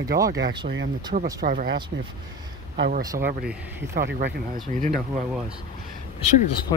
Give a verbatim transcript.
The dog actually, and the tour bus driver asked me if I were a celebrity. He thought he recognized me. He didn't know who I was. I should have just played